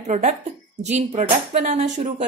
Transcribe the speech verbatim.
product gene product बनाना शुरू कर